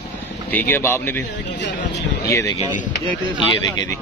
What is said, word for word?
ठीक है। बाप ने भी ये देखें जी, ये देखें जी।